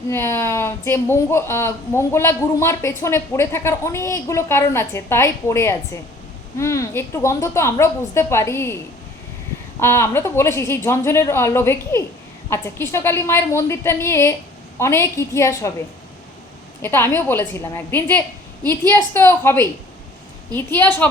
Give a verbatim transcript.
যে মঙ্গ মঙ্গলা গুরুমার পেছনে পড়ে থাকার অনেকগুলো কারণ আছে, তাই পড়ে আছে। হুম একটু গন্ধ তো আমরাও বুঝতে পারি, আমরা তো বলেছি সেই ঝনঝনের লোভে কি। আচ্ছা, কৃষ্ণকালী মায়ের মন্দিরটা নিয়ে অনেক ইতিহাস হবে, এটা আমিও বলেছিলাম একদিন যে ইতিহাস তো হবেই, ইতিহাস